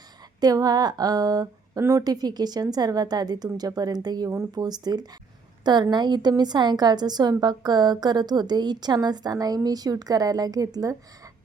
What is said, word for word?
तेव्हा नोटिफिकेशन सर्वात आधी तुमच्यापर्यंत येऊन पोचतील. तर ना इथे मी सायंकाळचा स्वयंपाक क करत होते. इच्छा नसतानाही मी शूट करायला घेतलं.